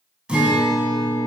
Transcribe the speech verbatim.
(no speech)